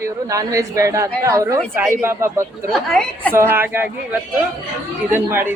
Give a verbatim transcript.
ಇವರು non veg ಬೇಡ ಅಂತ ಅವರು ಸಾಯಿಬಾಬಾ ಭಕ್ತರು, ಸೊ ಹಾಗಾಗಿ ಇವತ್ತು ಇದನ್ನ ಮಾಡಿ